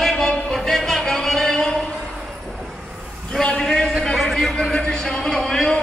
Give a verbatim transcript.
बहुत बड़े भागा वाले हो जो अज इस नगर कीर्तन में शामिल होए हो।